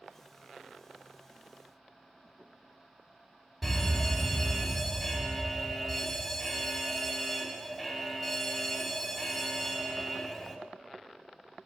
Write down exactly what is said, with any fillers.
(no speech)